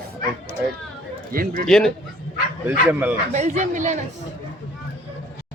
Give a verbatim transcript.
ಏನು Belgium ಮೆಲನಸ್. Belgium ಮೆಲನಸ್